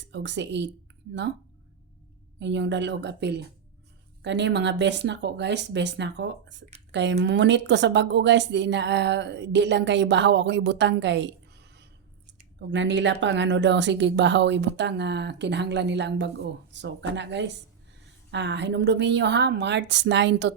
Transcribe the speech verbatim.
og si eight, no? Inyong dalog apil. Kani mga best na ko guys, best na ko. Kay munit ko sa bag-o guys, di na uh, di lang kay bahaw akong ibutang kay ug na nila pa ngano daw sige bahaw ibutang uh, kinahanglan nila ang bag-o. So kana guys. Ah, uh, hinumdumi niyo ha, March nine to